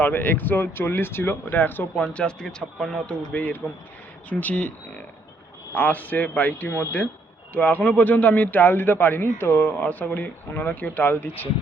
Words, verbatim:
পারবে। একশো চল্লিশ ছিল, ওটা একশো পঞ্চাশ থেকে ছাপ্পান্ন মতো উঠবেই এরকম শুনছি আসছে বাইকটির মধ্যে। তো এখনও পর্যন্ত আমি টাল দিতে পারিনি, তো আশা করি ওনারা কেউ টাল দিচ্ছে।